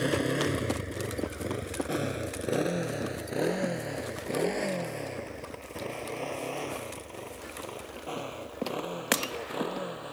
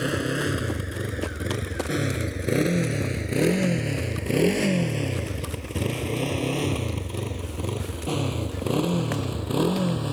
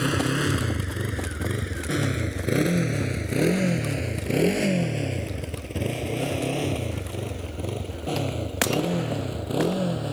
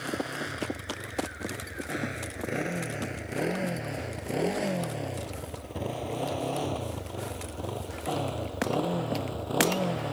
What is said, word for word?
(no speech)